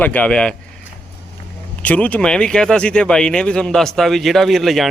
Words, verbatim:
ਲੱਗਾ ਹੋਇਆ ਹੈ। ਸ਼ੁਰੂ 'ਚ ਮੈਂ ਵੀ ਕਹਿਤਾ ਸੀ ਤੇ ਬਾਈ ਨੇ ਵੀ ਤੁਹਾਨੂੰ ਦੱਸਤਾ ਵੀ ਜਿਹੜਾ ਵੀਰ ਲਿਜਾਣ